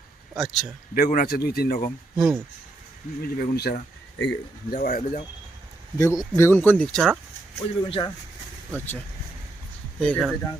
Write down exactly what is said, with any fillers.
আচ্ছা, বেগুন আছে দুই তিন রকম। হুম, বেগুন চারা এই যাও আগে যাও। বেগুন বেগুন কোন দিক চারা? ওই যে বেগুন চারা। আচ্ছা, এইখানে